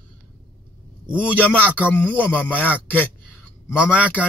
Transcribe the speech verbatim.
Huyu jamaa akamuua mama yake. Mama yake